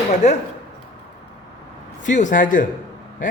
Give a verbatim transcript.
pada fuse saja. Eh